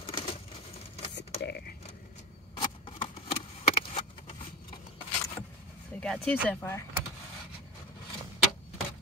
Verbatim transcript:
There. So we got two so far.